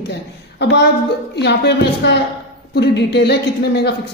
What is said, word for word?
है। अब आप यहाँ पे मैं इसका पूरी डिटेल है कितने मेगापिक्सल